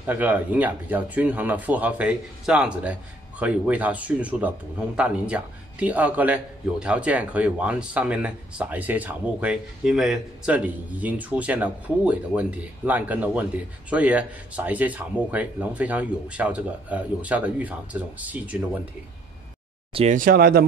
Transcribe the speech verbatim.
那个营养比较均衡的复合肥，这样子呢可以为它迅速的补充氮磷钾。第二个呢，有条件可以往上面呢撒一些草木灰，因为这里已经出现了枯萎的问题、烂根的问题，所以撒一些草木灰能非常有效这个呃有效的预防这种细菌的问题。剪下来的